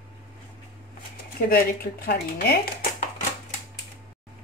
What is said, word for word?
كذلك البراليني